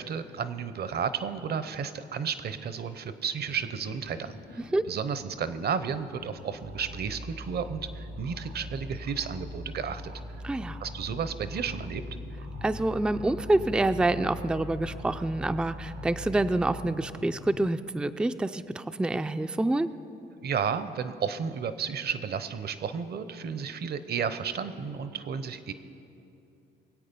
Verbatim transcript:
anonyme Beratung oder feste Ansprechpersonen für psychische Gesundheit an. Mhm. Besonders in Skandinavien wird auf offene Gesprächskultur und niedrigschwellige Hilfsangebote geachtet. Ah ja. Hast du sowas bei dir schon erlebt? Also in meinem Umfeld wird eher selten offen darüber gesprochen, aber denkst du denn, so eine offene Gesprächskultur hilft wirklich, dass sich Betroffene eher Hilfe holen? Ja, wenn offen über psychische Belastung gesprochen wird, fühlen sich viele eher verstanden und holen sich